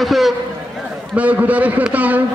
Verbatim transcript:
मैं गुजारिश करता हूं